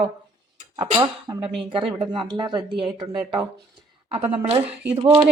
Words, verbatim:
അപ്പോൾ നമ്മുടെ മീൻകറി ഇവിടെ നല്ല റെഡി ആയിട്ടുണ്ട് കേട്ടോ. അപ്പം നമ്മൾ ഇതുപോലെ